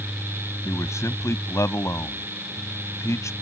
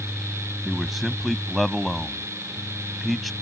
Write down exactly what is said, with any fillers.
He would simply, let alone, teach